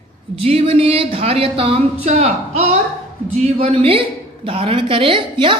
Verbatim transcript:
जीवने धार्यताम च, और जीवन में धारण करे या